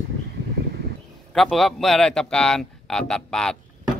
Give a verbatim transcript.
ครับผมครับเมื่อได้ทำการตัดปาด